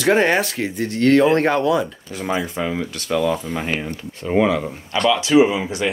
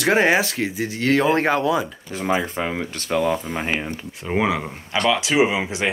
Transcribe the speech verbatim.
I was gonna ask you, did you only got one? There's a microphone that just fell off in my hand. So one of them. I bought two of them because they